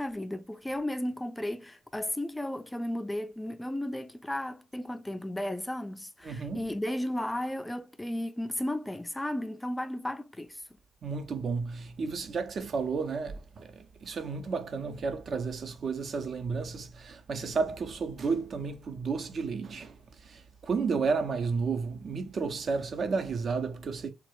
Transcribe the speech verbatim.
na vida, porque eu mesmo comprei, assim que eu, que eu me mudei, eu me mudei aqui pra, tem quanto tempo? Dez anos? Uhum. E desde lá eu, eu e se mantém, sabe? Então vale, vale o preço. Muito bom. E você, já que você falou, né? é, Isso é muito bacana, eu quero trazer essas coisas, essas lembranças, mas você sabe que eu sou doido também por doce de leite. Quando eu era mais novo, me trouxeram, você vai dar risada, porque eu sei